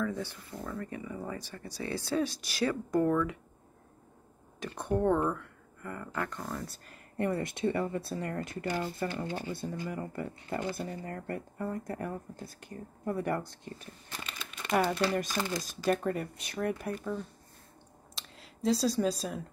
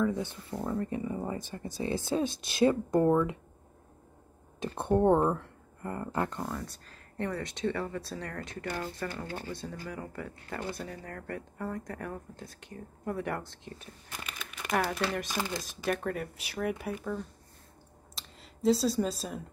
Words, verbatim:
I've heard of this before. Let me get in the light so I can see. It says chipboard decor uh, icons. Anyway, there's two elephants in there and two dogs. I don't know what was in the middle, but that wasn't in there. But I like that elephant. That's cute. Well, the dog's cute too. Uh, then there's some of this decorative shred paper. This is missing